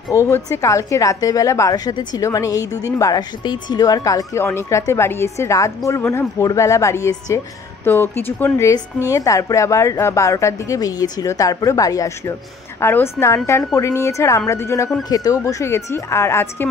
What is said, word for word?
ও হচ্ছে কালকে রাতের বেলা বারাসাতে ছিল, মানে এই দুদিন বারাসাতেই ছিল, আর কালকে অনেক রাতে বাড়ি এসছে, রাত বলবো না ভোরবেলা বাড়ি এসছে। তো কিছুক্ষণ রেস্ট নিয়ে তারপরে আবার বারোটার দিকে বেরিয়েছিল, তারপরে বাড়ি আসলো। আর ও স্নান টান করে নিয়েছে, আর আমরা দুজন এখন খেতেও বসে গেছি। আর আজকে